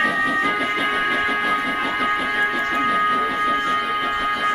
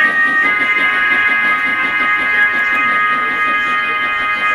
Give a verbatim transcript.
(no speech)